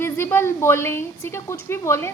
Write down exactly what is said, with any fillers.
feasible बोलें, ठीक है, कुछ भी बोलें,